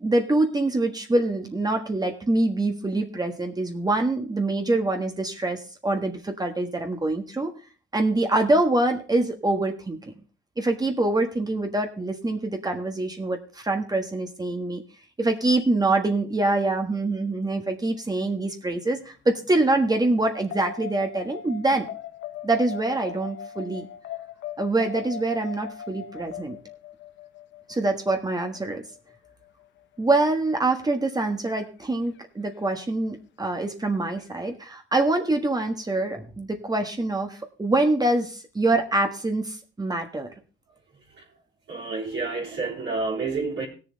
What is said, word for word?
The two things which will not let me be fully present is, one, the major one is the stress or the difficulties that I'm going through, and the other one is overthinking. If I keep overthinking without listening to the conversation, what front person is saying me, if I keep nodding, yeah, yeah, hmm, hmm, hmm, hmm, if I keep saying these phrases but still not getting what exactly they are telling, then that is where I don't fully, uh, where that is where I'm not fully present. So that's what my answer is. Well, after this answer, I think the question uh, is from my side. I want you to answer the question of, when does your absence matter? Uh, yeah, it's an uh, amazing question.